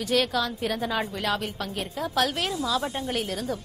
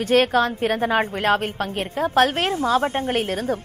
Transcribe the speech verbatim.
விஜயகாந்த் பிறந்தநாள் விழாவில் பங்கேற்க பல்வேறு மாவட்டங்களில் இருந்தும்